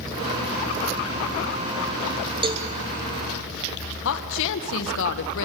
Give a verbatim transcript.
Hot Chansey's got it.